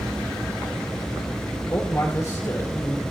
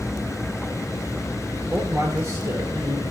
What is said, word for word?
Oh, Martha's still.